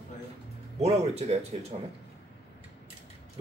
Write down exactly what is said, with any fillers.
뭐라 그랬지 내가 제일 처음에?